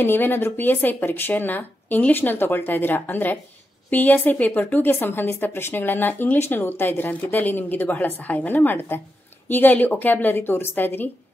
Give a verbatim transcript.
ನೀವೇನಾದ್ರೂ P S I ಪರೀಕ್ಷೆಯನ್ನ English ನಲ್ಲಿ ತಗೊಳ್ತಾ ಇದ್ದೀರಾ ಅಂದ್ರೆ P S I paper two ಗೆ ಸಂಬಂಧಿಸಿದ ಪ್ರಶ್ನೆಗಳನ್ನ ಇಂಗ್ಲಿಷ್ ನಲ್ಲಿ ಓದ್ತಾ ಇದ್ದೀರಾ ಅಂತಿದ್ದಲ್ಲಿ ನಿಮ್ಗೆ ಇದು ಬಹಳ ಸಹಾಯವನ್ನ ಮಾಡುತ್ತೆ. ಈಗ ಇಲ್ಲಿ ವೊಕ್ಯಾಬ್ಯುಲರಿ ತೋರಿಸ್ತಾ ಇದೀನಿ.